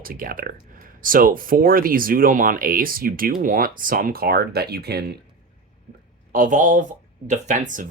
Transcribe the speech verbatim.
together. So for the Zudomon Ace, you do want some card that you can evolve defensively